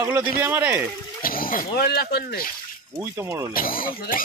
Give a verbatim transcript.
ওগুলো দিবি আমারে মোড়লা কোন নে ওই তো মোড়লা